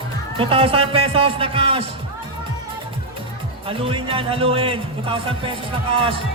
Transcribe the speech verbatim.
two thousand pesos na cash. Haluin yan, haluin. two thousand pesos na cash.